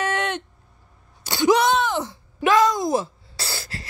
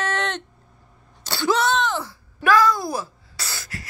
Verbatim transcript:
Oh! No!